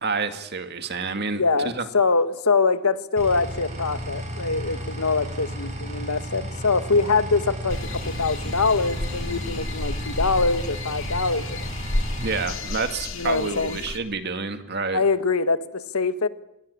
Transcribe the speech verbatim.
I see what you're saying. I mean, yeah. So, so like that's still actually a profit, right? Because no electricity is being invested. So if we had this up to like a couple thousand dollars, then we'd be making like two dollars or five dollars. Yeah, that's probably you know what, what we should be doing, right? I agree. That's the safest